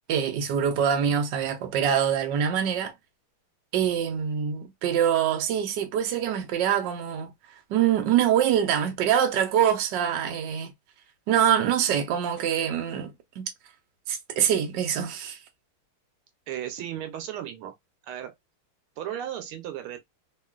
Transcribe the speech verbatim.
eh, y su grupo de amigos había cooperado de alguna manera. Em, pero sí, sí, puede ser que me esperaba como un- una vuelta, me esperaba otra cosa. eh, no, no sé, como que... mm, sí, eso. Eh, sí, me pasó lo mismo. A ver, por un lado siento que